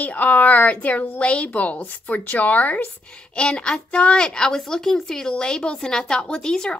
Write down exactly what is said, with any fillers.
They are, they're labels for jars. And I thought, I was looking through the labels and I thought, well, these are